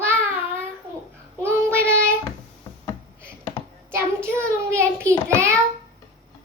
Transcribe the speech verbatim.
ว้างงไปเลยจำชื่อโรงเรียนผิดแล้ว